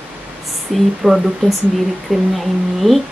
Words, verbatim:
si produknya sendiri, krimnya ini